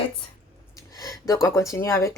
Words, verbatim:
Donc on continue avec